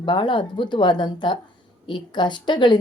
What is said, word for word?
ಬಹಳ ಅದ್ಭುತವಾದಂಥ ಈ ಕಷ್ಟಗಳಿಂದ